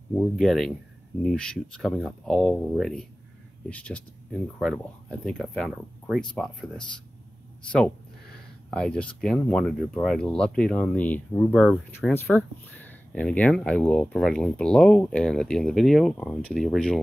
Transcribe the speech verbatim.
we're getting new shoots coming up already. It's just incredible. I think I found a great spot for this. So I just again wanted to provide a little update on the rhubarb transfer. And again, I will provide a link below and at the end of the video onto the original